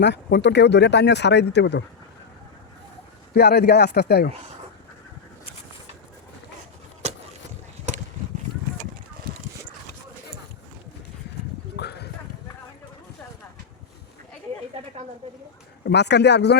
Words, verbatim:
না কোন তোর কেউ ধরে টানিয়ে সারাই দিতে হতো। তুই আর এদিকে আস্তে আস্তে আয়ো। মাঝখান দিয়ে আরেকজন